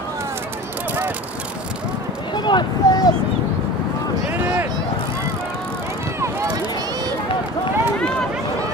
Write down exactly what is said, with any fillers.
Come on, Sid! Get it!